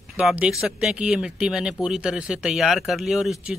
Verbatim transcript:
तो आप देख सकते हैं कि ये मिट्टी मैंने पूरी तरह से तैयार कर ली और इस चीज़